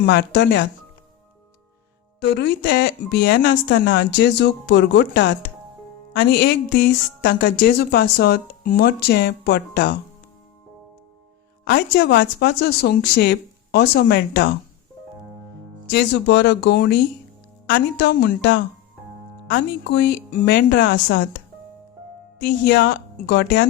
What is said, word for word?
मारतल्यात. तरूय ते भियेन आसतना जेजूक परगोडटात आनी एक दीस तांकां जेजू पासत मरचें पडटा. आयच्या वाचपाचो संक्षेप असो मेळटा. जेजू बरो गवंडी आनी तो म्हणटा, आनीकूय मेंढरां आसात, ती ह्या गोट्यान